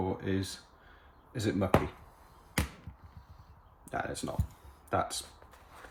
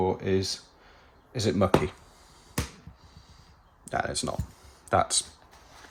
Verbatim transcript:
is, is it mucky? No, it's not. That's